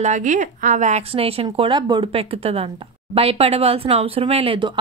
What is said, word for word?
అలాగే ఆ వ్యాక్సినేషన్ కూడా బొడిపెక్కుతుందంట. భయపడవలసిన అవసరమే లేదు.